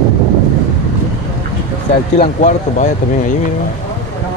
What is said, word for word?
Se alquilan cuartos, vaya, también ahí, miren.